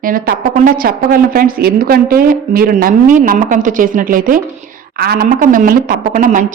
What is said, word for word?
నేను తప్పకుండా చెప్పగలను ఫ్రెండ్స్. ఎందుకంటే మీరు నమ్మి నమ్మకంతో చేసినట్లయితే ఆ నమ్మకం మిమ్మల్ని తప్పకుండా మంచి